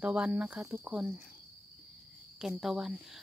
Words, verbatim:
ตะวันนะคะทุกคนแก่นตะวัน